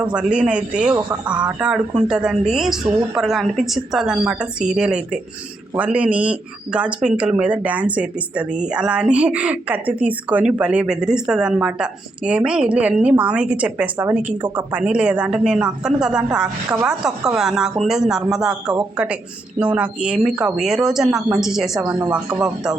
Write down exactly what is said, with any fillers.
వల్లీనైతే ఒక ఆట ఆడుకుంటుందండి, సూపర్గా అనిపించుతుంది అనమాట సీరియల్ అయితే. వల్లిని గాజు పెంకుల మీద డ్యాన్స్ వేపిస్తుంది, అలానే కత్తి తీసుకొని భలే బెదిరిస్తుంది అనమాట. ఏమే వెళ్ళి అన్నీ మామయ్యకి చెప్పేస్తావా, నీకు ఇంకొక పని లేదా అంటే, నేను అక్కను కదా అంటే, అక్కవా తొక్కవా, నాకు ఉండేది నర్మదా అక్క ఒక్కటే, నువ్వు నాకు ఏమీ కావు, ఏ రోజని నాకు మంచి చేసావా, నువ్వు అక్కవవుతావు.